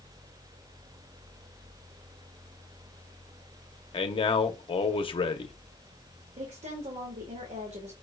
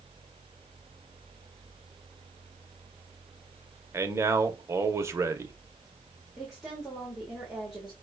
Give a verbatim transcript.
And now all was ready. It extends along the inner edge of this